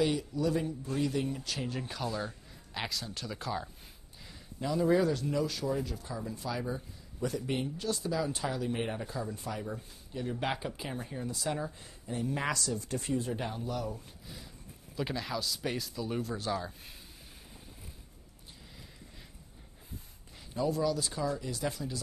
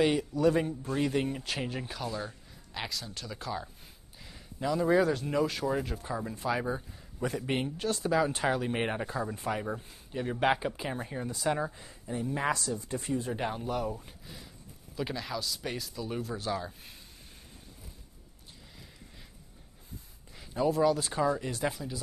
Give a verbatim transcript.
a living, breathing, changing color accent to the car. Now in the rear, there's no shortage of carbon fiber, with it being just about entirely made out of carbon fiber. You have your backup camera here in the center and a massive diffuser down low, looking at how spaced the louvers are. Now overall, this car is definitely designed